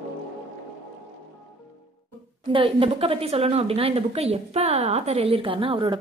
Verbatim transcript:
இந்த இந்த புக்கை பற்றி சொல்லணும் அப்படின்னா, இந்த புக்கை எப்போ ஆத்தர் எழுதியிருக்காருன்னா, அவரோட